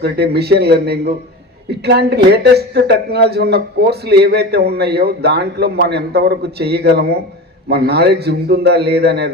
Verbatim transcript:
అంటే machine learning ఇట్లాంటి latest technology ఉన్న కోర్సులు ఏవైతే ఉన్నాయో దాంట్లో మనం ఎంతవరకు చేయగలమో మన నాలెడ్జ్ ఉంటుందా లేదా అనేది